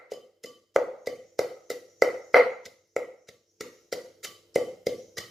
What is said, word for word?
(no speech)